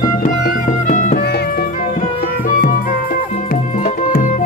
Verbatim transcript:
(no speech)